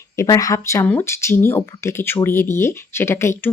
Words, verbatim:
এবার হাফ চামচ চিনি ওপর থেকে ছড়িয়ে দিয়ে সেটাকে একটু